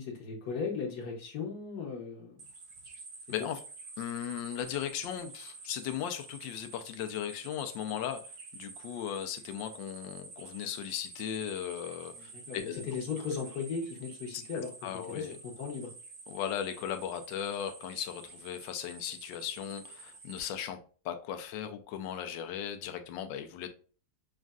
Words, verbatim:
C'était les collègues, la direction, heu, Mais c'était en f mmh, la direction, pff, c'était moi surtout qui faisais partie de la direction à ce moment-là. Du coup, heu, c'était moi qu'on qu'on venait solliciter, heu D'accord, et donc heu, c'était les autres employés qui venaient te solliciter alors que tu Ah étais là sur oui. ton temps libre? Voilà, les collaborateurs, quand ils se retrouvaient face à une situation, ne sachant pas quoi faire ou comment la gérer, directement, bah, ils voulaient